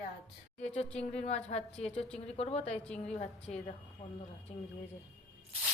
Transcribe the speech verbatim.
আজ এঁচোড় চিংড়ির মাছ ভাজছি, এঁচোড় চিংড়ি করবো তাই চিংড়ি ভাজছি। দেখো বন্ধুরা চিংড়ি ভেজে